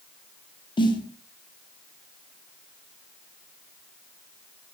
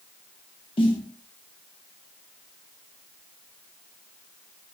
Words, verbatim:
(no speech)